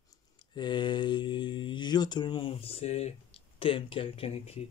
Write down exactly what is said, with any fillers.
Et yo tout le monde, c'est T M K Kaneki.